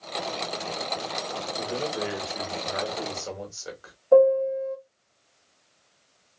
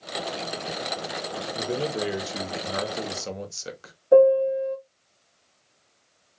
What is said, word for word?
Within a day or two, Malcolm was somewhat sick.